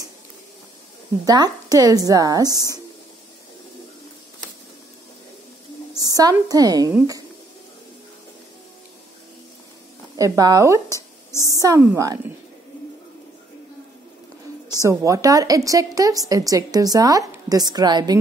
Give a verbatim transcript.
That tells us something about someone. So what are adjectives? Adjectives are describing